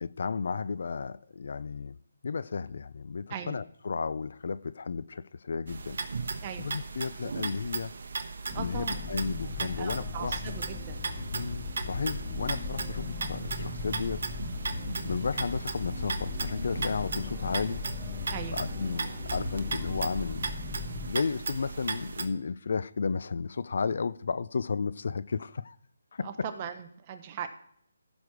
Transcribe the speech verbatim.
التعامل معاها بيبقى يعني بيبقى سهل يعني، أيوه. بتقتنع بسرعة والخلاف بيتحل بشكل سريع جدًا، أيوه. والنفسيات لأ اللي هي آه اللي هي طبعًا، بتعاند وبتعمل بتبقى وأنا بصراحة متعصبة جدًا. صحيح، وأنا بصراحة باشوف الشخصيات ديّة ما بيبقاش عندها ثقة بنفسها خالص، عشان كده تلاقيها على طول صوتها عالي، أيوه. عارفين عارفة أنتِ اللي هو عامل زي أسلوب مثلًا ال الفراخ كده مثلًا اللي صوتها عالي أوي بتبقى عاوزة تظهر نفسها كده. آه طبعًا، عندِك حق.